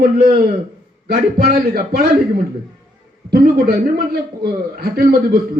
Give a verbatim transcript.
म्हटलं गाडी पळाली का? पळाली की म्हटलं. तुम्ही कुठं? मी म्हटलं हॉटेलमध्ये बसलो.